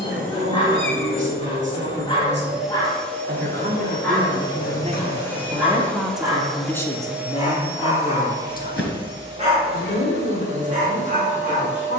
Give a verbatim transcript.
Equality is not sacrificed, and the common agreement can be made for all classes and conditions of men and women. And then we move on to one topic about